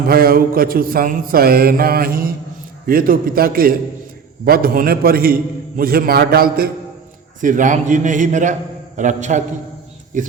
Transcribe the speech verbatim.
भयउ कछु संशय नाही। वे तो पिता के वध होने पर ही मुझे मार डालते, श्री राम जी ने ही मेरा रक्षा की। इस